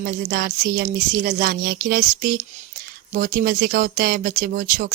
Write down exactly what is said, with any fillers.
मज़ेदार सी यम्मी सी लज़ानिया की रेसिपी बहुत ही मज़े का होता है। बच्चे बहुत शौक